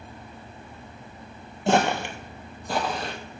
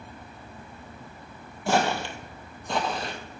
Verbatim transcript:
(no speech)